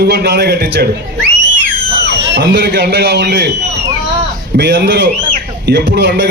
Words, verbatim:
కూడా నానే కట్టించాడు. అందరికి అండగా ఉండి మీ అందరూ ఎప్పుడు అండగా